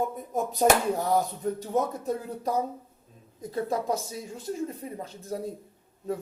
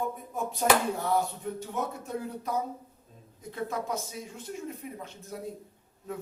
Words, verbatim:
hop, ça y est, ah, tu vois que tu as eu le temps et que tu as passé, je sais, je l'ai fait les marchés des années.